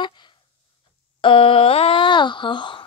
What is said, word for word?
呃，好。